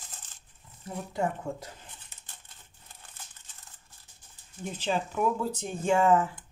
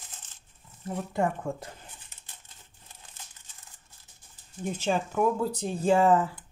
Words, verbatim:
Вот так вот. Девчат, пробуйте. Я